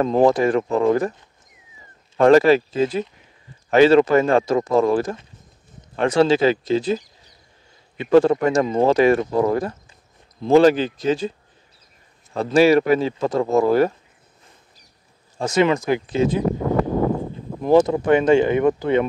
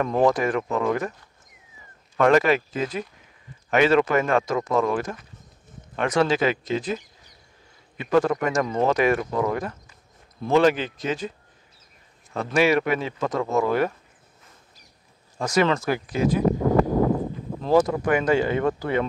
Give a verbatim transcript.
ಮೂವತ್ತೈದು ರೂಪಾಯಿ ಹೋಗಿದೆ. ಹರಳೆಕಾಯಿ ಕೆ ಜಿ ಐದು ರೂಪಾಯಿಂದ ಹತ್ತು ರೂಪಾಯಿ ಹೋಗಿದೆ. ಅಲಸಂದೆಕಾಯಿ ಕೆ ಜಿ ಇಪ್ಪತ್ತು ರೂಪಾಯಿಂದ ಮೂವತ್ತೈದು ರೂಪಾಯಿ ಹೋಗಿದೆ. ಮೂಲಂಗಿ ಕೆ ಜಿ ಹದಿನೈದು ರೂಪಾಯಿಂದ ಇಪ್ಪತ್ತು ರೂಪಾಯಿ ಹೋಗಿದೆ. ಹಸಿಮೆಣಸಿನಕಾಯಿ ಕೆ ಜಿ ಮೂವತ್ತು ರೂಪಾಯಿಂದ ಐವತ್ತು ಎಂಬತ್ತು